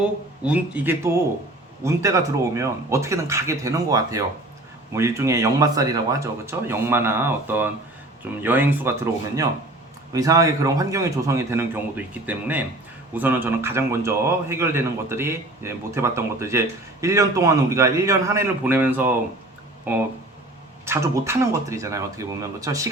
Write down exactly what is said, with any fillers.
운, 이게 또 운대가 들어오면 어떻게든 가게 되는 것 같아요. 뭐 일종의 역마살이라고 하죠. 그쵸? 역마나 어떤 좀 여행수가 들어오면요, 이상하게 그런 환경이 조성이 되는 경우도 있기 때문에 우선은 저는 가장 먼저 해결되는 것들이 이제 못 해봤던 것들, 이제 일 년 동안 우리가 일 년 한 해를 보내면서 어 자주 못하는 것들이잖아요. 어떻게 보면. 그쵸?